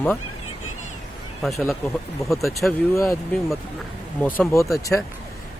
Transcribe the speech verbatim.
माशाल्लाह बहुत अच्छा व्यू है। आज भी मतलब मौसम बहुत अच्छा है।